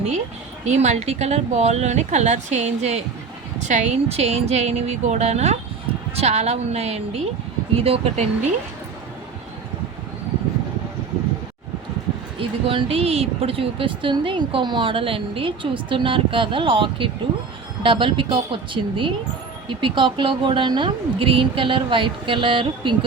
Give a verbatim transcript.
ఈ multi colour బాల్లోని colour change chain change అయినవి కూడా చాలా ఉన్నాయండి. ఇది ఒకటండి. ఇదిగోండి ఇప్పుడు చూపిస్తుంది ఇంకో మోడల్ అండి. చూస్తున్నారు కదా లాకెట్ డబల్ పికాక్ వచ్చింది. ఈ పికాక్లో కూడా green colour, white colour, pink